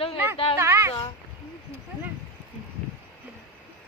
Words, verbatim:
没到。